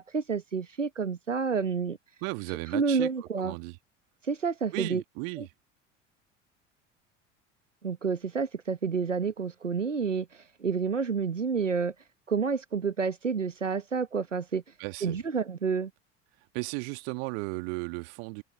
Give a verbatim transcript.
après ça s'est fait comme ça, hem, Ouais, vous avez tout le matché long, quoi, comme quoi. on dit. C'est ça, ça fait des Oui, oui. Donc heu, c'est ça, c'est que ça fait des années qu'on se connaît et et vraiment je me dis: «Mais heu, comment est-ce qu'on peut passer de ça à ça, quoi?» Enfin, c'est Bah, c'est c'est dur un peu. mais c'est justement le le le fond du